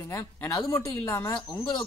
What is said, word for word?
and அது மட்டும் இல்லாம உங்களுக்கு